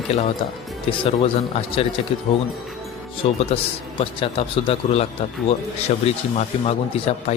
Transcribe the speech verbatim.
केला होता ते सर्वजण आश्चर्यचकित होऊन सोबतच पश्चातापसुद्धा करू लागतात व शबरीची माफी मागून तिच्या पायी